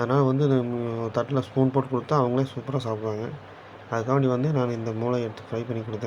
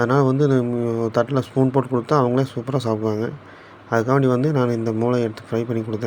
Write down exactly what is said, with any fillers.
அதனால் வந்து தட்டில் ஸ்பூன் போட்டு கொடுத்தா அவங்களே சூப்பராக சாப்பிடுவாங்க. அதுக்காண்டி வந்து நான் இந்த மூளையை எடுத்து ஃப்ரை பண்ணி கொடுத்தேன்.